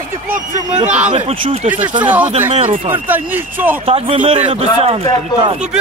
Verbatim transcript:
Хлопці вмирали! Ви почуйте, це не буде миру там. Нічого! Так ви миру не досягнете, Віталій.